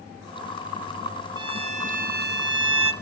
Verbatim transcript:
(no speech)